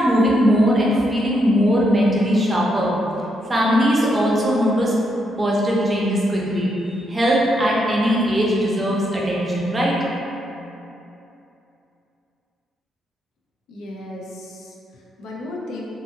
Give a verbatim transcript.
moving more and feeling more mentally sharper. Families also notice positive changes quickly. Health at any age deserves attention, right? Yes. One more thing